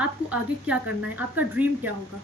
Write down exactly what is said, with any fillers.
आपको आगे क्या करना है, आपका ड्रीम क्या होगा।